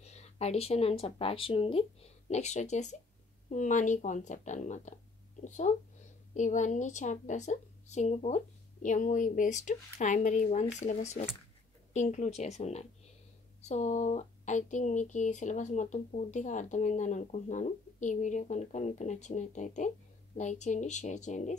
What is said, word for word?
Addition and subtraction ఉంది. Next వచ్చేసి money concept అనమాట. సో ఇవన్నీ chapters Singapore MOE based primary one సిలబస్లో ఇంక్లూడ్ చేసి ఉన్నాయి. సో ఐ థింక్ మీకు ఈ సిలబస్ మొత్తం పూర్తిగా అర్థమైందని అనుకుంటున్నాను. ఈ వీడియో కనుక మీకు నచ్చినట్లయితే లైక్ చేయండి, షేర్ చేయండి.